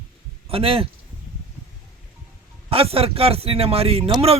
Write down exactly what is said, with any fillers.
અને આ સરકારશ્રીને મારી નમ્ર